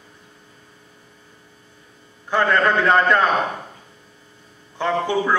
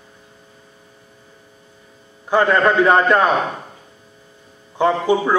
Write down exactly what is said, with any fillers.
ข้าแต่พระบิดาเจ้าขอบคุณพระ